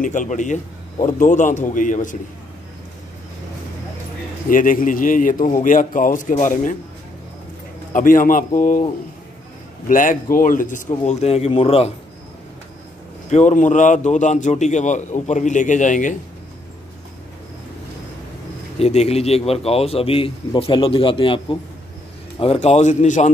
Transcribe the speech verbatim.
निकल पड़ी है और दो दांत हो गई है बछड़ी। ये देख लीजिए, ये तो हो गया काउस के बारे में। अभी हम आपको ब्लैक गोल्ड जिसको बोलते हैं कि मुर्रा, प्योर मुर्रा दो दांत जोटी के ऊपर भी लेके जाएंगे। ये देख लीजिए एक बार काउस। अभी बफेलो दिखाते हैं आपको। अगर काउस इतनी शान